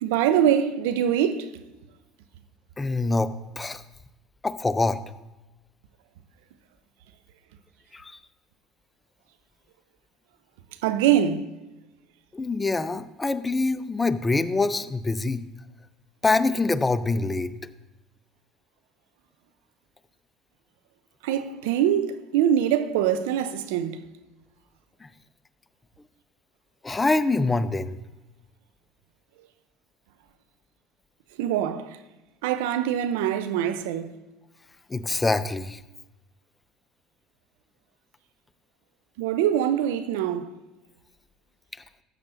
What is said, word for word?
By the way, did you eat? Nope. I forgot. Again. Yeah, I believe my brain was busy, panicking about being late. I think you need a personal assistant. Hire me one then. What? I can't even manage myself. Exactly. What do you want to eat now?